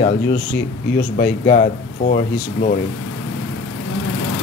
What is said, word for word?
used by God for His glory.